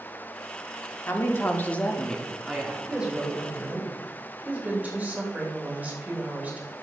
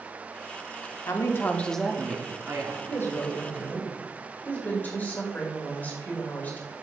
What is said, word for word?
How many times does that make? It is really not known. He's been too suffering the last few hours.